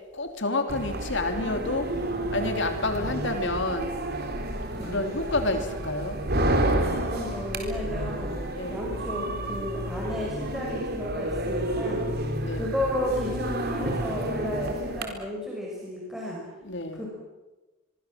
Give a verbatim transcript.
꼭 정확한 위치 아니어도 만약에 압박을 한다면 그런 효과가 있을까요? 왜냐면 양쪽 그 안에 심장이 들어가 있으니까 그거 기준으로 해서 원래 심장이 왼쪽에 있으니까 네. 그